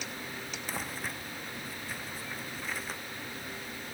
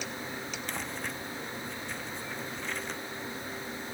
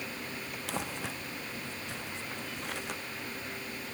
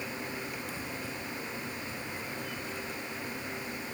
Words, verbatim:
(no speech)